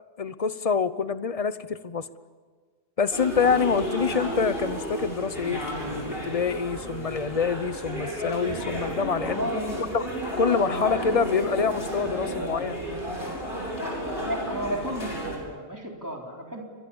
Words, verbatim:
القصة، وكنا بنبقى ناس كتير في الفصل. بس انت يعني ما قلتليش انت كان مستواك الدراسي ايه في الابتدائي ثم الاعدادي ثم الثانوي ثم الجامعة، لان كل كل مرحلة كده بيبقى ليها مستوى دراسي معين.